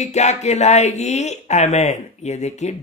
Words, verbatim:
क्या कहलाएगी? आमेन। ये देखिए